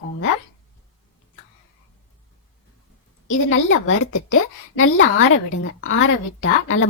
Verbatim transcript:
வறுத்துக்கோங்க. இது நல்லா வறுத்துட்டு நல்லா ஆற விடுங்க. ஆற விட்டா நல்லா